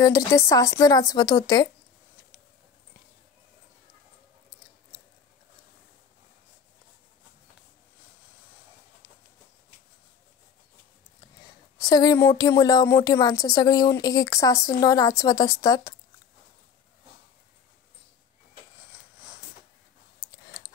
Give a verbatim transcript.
नंतर ते सासनं नाचवत होते. सगळी मोठी मुलं मोठी माणसं सगळी येऊन एक एक सासूंना नाचवत असतात.